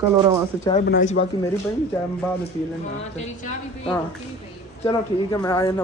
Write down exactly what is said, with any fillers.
कल और वहाँ से चाय बनाई थी, बाकी मेरी पई चाय मैं बाद में पी लेना। हाँ, तेरी चाय भी पी। हाँ चलो ठीक है, मैं आया ना।